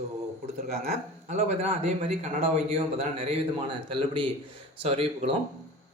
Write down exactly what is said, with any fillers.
So கொடுத்துருக்காங்க. அதில் பார்த்தீங்கன்னா அதே மாதிரி கனடா வங்கியும் பார்த்தீங்கன்னா நிறைய விதமான தள்ளுபடி ஸோ அறிவிப்புகளும்